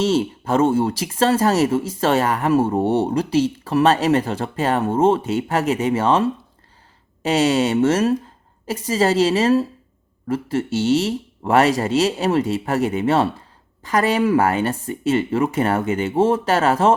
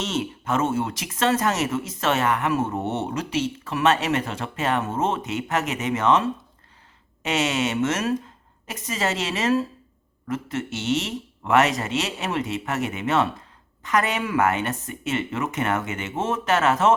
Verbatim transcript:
바로 요 직선상에도 있어야 하므로 루트 이, 엠에서 접해야 하므로 대입하게 되면 m은 x자리에는 루트 이, y자리에 m을 대입하게 되면 팔 엠 마이너스 일 이렇게 나오게 되고 따라서